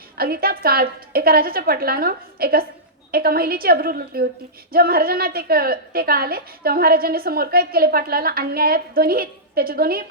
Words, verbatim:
अगदी त्याच काळात एका राजाच्या पटलानं एका एका महिलेची अब्रू लुटली होती. जेव्हा महाराजांना ते क ते कळाले तेव्हा महाराजांनी समोर कैद केले पाटलाला. अन्यायात दोन्ही त्याचे दोन्ही